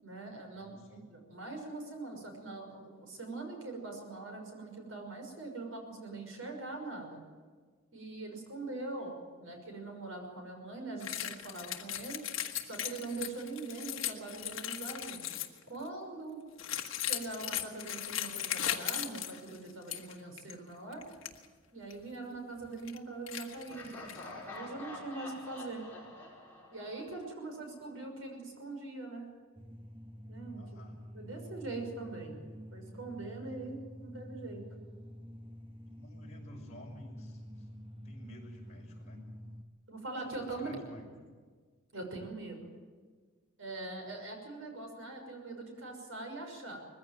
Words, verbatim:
né? Não, mais de uma semana, só que na semana que ele passou mal, era a semana que ele estava mais feio, que ele não estava conseguindo nem enxergar nada. E ele escondeu, né? Que ele não morava com a minha mãe, né? A gente sempre falava com ele, só que ele não deixou ninguém que trabalhava em Quando chegaram na casa dele, que não foi trabalhar, não foi que ele estava de manhã cedo na hora, e aí vieram na casa dele e encontraram ele na caída. Aí já não tinha mais o que fazer. E aí que a gente começou a descobrir o que ele escondia, né? Gente, foi desse jeito também. Foi escondendo e não teve jeito. A maioria dos homens tem medo de médico, né? Eu vou falar que eu também. Eu tenho medo. É, é, é aquele negócio, né? Ah, eu tenho medo de caçar e achar.